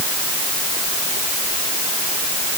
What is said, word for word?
(no speech)